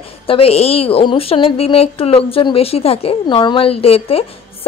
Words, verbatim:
তবে এই অনুষ্ঠানের দিনে একটু লোকজন বেশি থাকে নর্মাল ডেতে